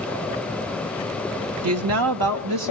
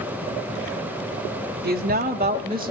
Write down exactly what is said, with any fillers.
is now about Miss